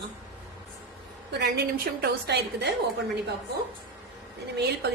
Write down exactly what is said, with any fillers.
ஒரு ரெண்டு நிமிஷம் டோஸ்ட் ஆயிருக்குது. ஓபன் பண்ணி பார்ப்போம். இந்த மேல் பகுதி